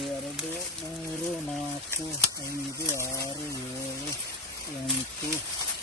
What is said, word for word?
ಎರಡು ಮೂರು ನಾಲ್ಕು ಐದು ಆರು ಏಳು ಎಂಟು